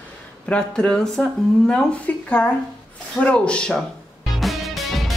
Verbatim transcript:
para a trança não ficar frouxa.